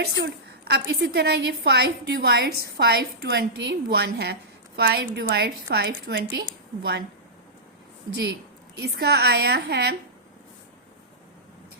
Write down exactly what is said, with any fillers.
अब इसी तरह ये five divides five twenty one है, five divides five twenty one जी, इसका आया है